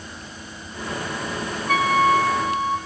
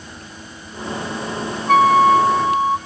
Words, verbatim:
(no speech)